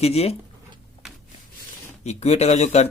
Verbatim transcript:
कीजिए। इक्वेटर का जो कर